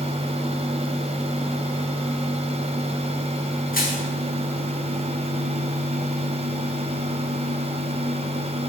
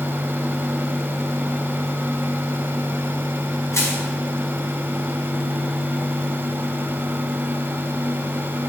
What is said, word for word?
(no speech)